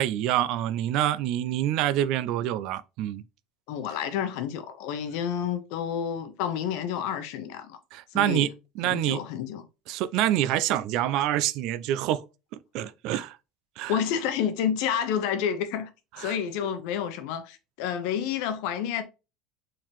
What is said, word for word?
一样啊，你呢？你您来这边多久了？嗯。哦，我来这儿很久了，我已经都到明年就二十年了，所以那你那很久你很久。说那你还想家吗二十年之后？我现在已经家就在这边儿，所以就没有什么呃，唯一的怀念